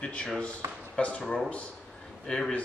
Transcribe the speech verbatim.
features, pastorals. Here is